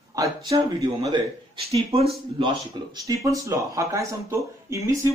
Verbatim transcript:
आजच्या व्हिडिओमध्ये Stephen's law शिकलो. स्टीफन्स लॉ हा काय सांगतो? इमिसिव्ह